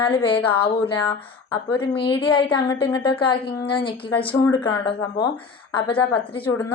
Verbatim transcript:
എന്നാൽ വേഗം ആവൂല. അപ്പോൾ ഒരു മീഡിയം ആയിട്ട് അങ്ങോട്ടും ഇങ്ങോട്ടൊക്കെ ആക്കി ഇങ്ങനെ ഞെക്കി കളിച്ചുകൊണ്ട് നിൽക്കണം കേട്ടോ സംഭവം. അപ്പോൾ ഇതാ പത്തിരി ചുടുന്നു.